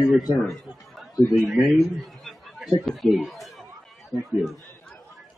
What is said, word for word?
Return to the main ticket booth. Thank you.